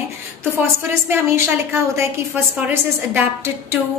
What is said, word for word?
तो फॉस्फोरस में हमेशा लिखा होता है कि फॉस्फोरस इज अडेप्टेड टू